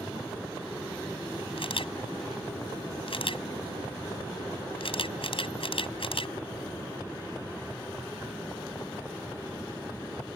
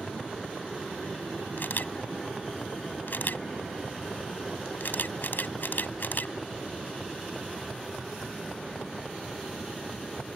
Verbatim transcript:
(no speech)